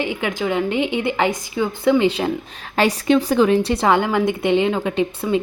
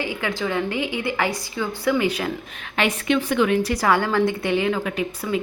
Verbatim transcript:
ఇక్కడ చూడండి, ఇది ice cubes machine. Ice cubes గురించి చాలా మందికి తెలియని ఒక టిప్స్ మీకు